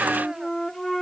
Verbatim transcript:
(no speech)